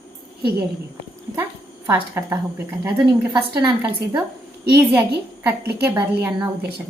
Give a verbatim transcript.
ಹೀಗೆ ಎಳಿಬೇಕು ಆಯಿತಾ. ಫಾಸ್ಟ್ ಕಟ್ತಾ ಹೋಗಬೇಕಾದ್ರೆ ಅದು ನಿಮಗೆ ಫಸ್ಟ್ ನಾನು ಕಲಿಸಿದ್ದು ಈಸಿಯಾಗಿ ಕಟ್ಟಲಿಕ್ಕೆ ಬರಲಿ ಅನ್ನೋ ಉದ್ದೇಶ.